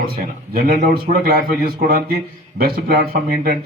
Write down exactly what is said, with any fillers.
general doubts కూడా clarify చేసుకోవడానికి best platform ఏంటంటే